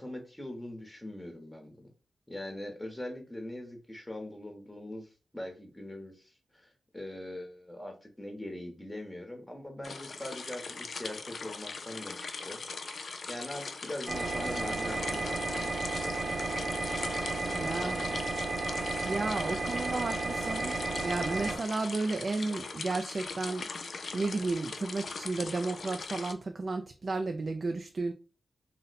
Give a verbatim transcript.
matematiği olduğunu düşünmüyorum ben bunu. Yani özellikle ne yazık ki şu an bulunduğumuz belki günümüz e, artık ne gereği bilemiyorum ama bence sadece artık bir siyaset olmaktan da çıkıyor. Yani artık biraz insanlar Ya ya o konuda haklısın. Ya mesela böyle en gerçekten ne bileyim tırnak içinde demokrat falan takılan tiplerle bile görüştüğün